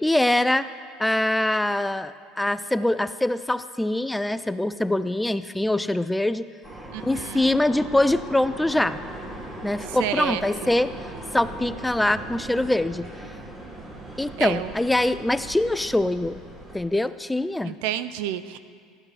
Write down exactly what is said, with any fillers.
e era a, a, cebo, a ce, salsinha, né? Cebo, cebolinha, enfim, ou cheiro verde, em cima depois de pronto já. Né? Ficou certo. Pronto, aí você salpica lá com cheiro verde. Então, é. aí, aí, mas tinha o shoyu, entendeu? Tinha. Entendi.